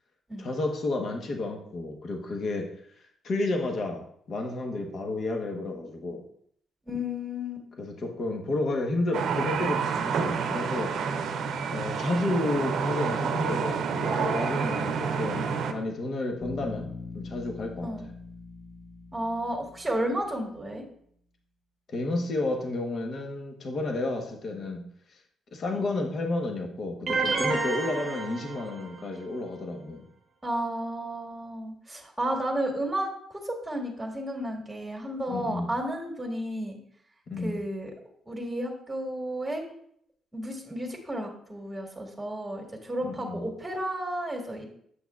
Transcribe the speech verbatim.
음. 좌석수가 많지도 않고, 그리고 그게 풀리자마자 많은 사람들이 바로 예약을 해버려가지고, 음. 그래서 조금 보러 가기가 힘들어. 그래서 어, 자주 가서 많이 돈을 번다면 좀 자주 갈 것 같아. 어. 아, 혹시 얼마 정도 해? 데이먼스이어 같은 경우에는 저번에 내가 갔을 때는 싼 거는 팔만 원이었고, 그때 좀 금액대 올라가면 이십만 원까지 올라가더라고. 아, 아, 나는 음악 콘서트 하니까 생각난 게 한번 음, 아는 분이 음, 그 우리 학교에 뮤지, 뮤지컬 학부였어서 이제 음, 졸업하고 음, 오페라에서 이-